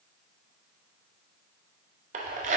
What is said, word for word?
(no speech)